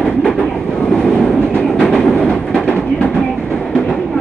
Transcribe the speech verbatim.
(no speech)